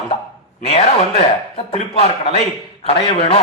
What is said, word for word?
நேரம் வந்து திருப்பார் கடலை கடைய வேணும்